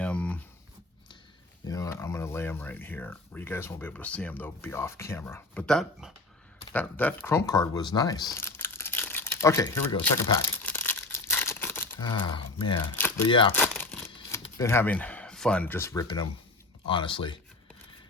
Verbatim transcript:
Um, you know what? I'm going to lay them right here where you guys won't be able to see them. They'll be off camera. But that, that, that Chrome card was nice. Okay, here we go. Second pack. Oh, man. But yeah, been having fun just ripping them, honestly.